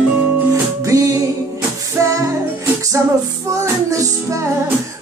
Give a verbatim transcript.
be fair, 'cause I'm a fool in despair.